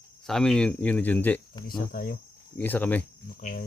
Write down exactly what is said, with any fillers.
Sa amin yun, yun, yun, yun, tayo. Isa kami. Okay.